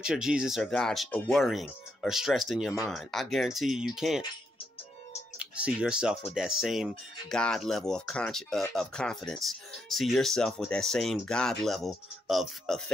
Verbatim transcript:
your Jesus or God worrying or stressed in your mind. I guarantee you, you can't see yourself with that same God level of, con uh, of confidence. See yourself with that same God level of, of faith.